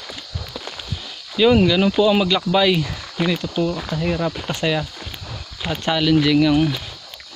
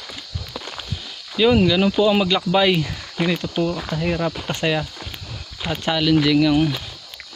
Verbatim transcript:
Yun, ganun po ang maglakbay. Ganito po kahirap, kasaya at challenging ang